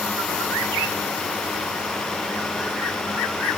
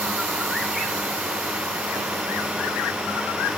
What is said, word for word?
(no speech)